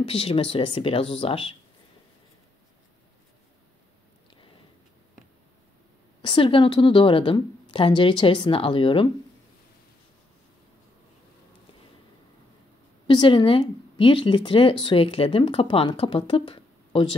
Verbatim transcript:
Pişirme süresi biraz uzar. Isırgan otunu doğradım. Tencere içerisine alıyorum. Üzerine bir litre su ekledim. Kapağını kapatıp ocağa